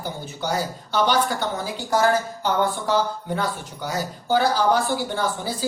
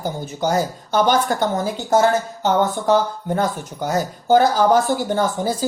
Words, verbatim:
खत्म हो चुका है। आवास खत्म होने के कारण आवासों का विनाश हो चुका है और आवासों के विनाश होने से